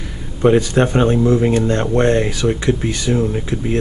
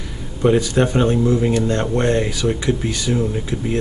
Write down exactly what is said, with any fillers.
but it's definitely moving in that way, so it could be soon. It could be